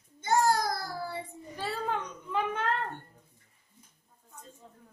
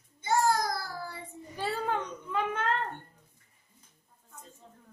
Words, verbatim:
Dos. Pero ma mamá.